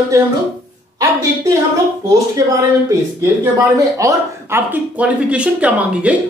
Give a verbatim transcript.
चलते हैं हम लोग। अब देखते हैं हम लोग पोस्ट के बारे में, पे स्केल के बारे में और आपकी क्वालिफिकेशन क्या मांगी गई